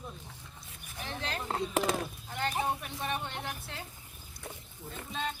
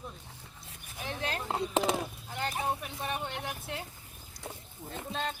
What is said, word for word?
এই যে আর একটা ওপেন করা হয়ে যাচ্ছে। এগুলা